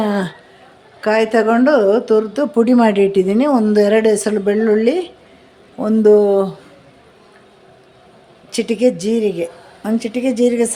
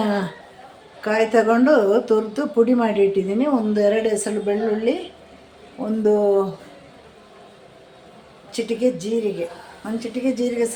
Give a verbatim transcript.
ಕಾಯಿ ತಗೊಂಡು ತುರಿದು ಪುಡಿ ಮಾಡಿ ಇಟ್ಟಿದ್ದೀನಿ. ಒಂದು ಎರಡು ಹೆಸರು ಬೆಳ್ಳುಳ್ಳಿ, ಒಂದು ಚಿಟಿಕೆ ಜೀರಿಗೆ, ಒಂದು ಚಿಟಿಕೆ ಜೀರಿಗೆ